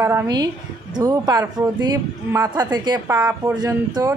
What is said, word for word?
আর আমি ধূপ আর প্রদীপ মাথা থেকে পা পর্যন্ত